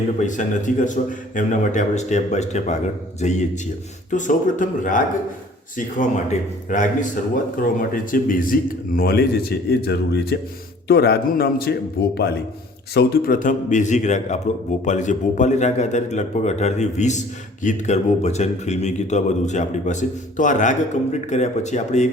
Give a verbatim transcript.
એનો પૈસા નથી કરશો એમના માટે આપણે સ્ટેપ બાય સ્ટેપ આગળ જઈએ જ છીએ. તો સૌપ્રથમ રાગ શીખવા માટે, રાગની શરૂઆત કરવા માટે જે બેઝિક નોલેજ છે એ જરૂરી છે. તો રાગનું નામ છે ભોપાલી. સૌથી પ્રથમ બેઝિક રાગ આપણો ભોપાલી છે. ભોપાલી રાગ આધારિત લગભગ અઢારથી વીસ ગીત, ગરબો, ભજન, ફિલ્મી ગીતો આ બધું છે આપણી પાસે. તો આ રાગ કમ્પ્લીટ કર્યા પછી આપણે એક